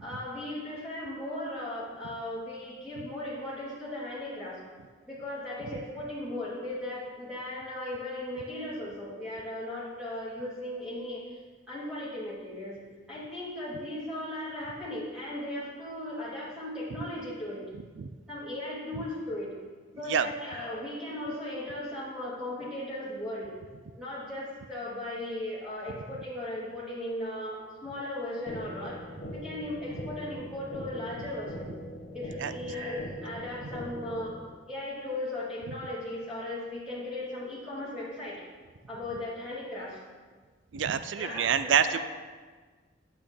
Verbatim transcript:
uh, we prefer more, uh, uh, we give more importance to the handicrafts because that is exporting more with that than uh, even in materials also. We are uh, not uh, using any unquality materials. I think uh, these all are happening and they have to adapt some technology to it, some A I tools to it, so Yeah, that uh, we can also enter some uh, competitors' world, not just uh, by uh, exporting or importing in a smaller version or all. We can im- export and import to the larger version if we adapt some uh, A I tools or technologies, or else we can create some e-commerce website about that handicrafts. yeah, absolutely. And that's the